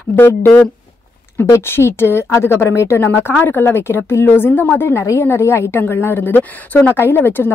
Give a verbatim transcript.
Bed, bedsheet, அதுக்கப்புறமேட்டு நம்ம காருக்கெல்லாம் வைக்கிற பில்லோஸ், இந்த மாதிரி நிறைய நிறைய ஐட்டங்கள்லாம் இருந்தது. ஸோ நான் கையில் வச்சிருந்த